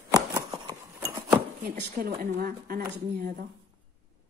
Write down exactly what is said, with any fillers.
كاين اشكال وانواع، انا عجبني هذا